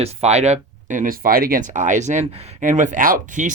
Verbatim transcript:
his fight up in his fight against Eisen, and without Keith